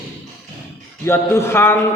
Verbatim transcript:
Ya Tuhan,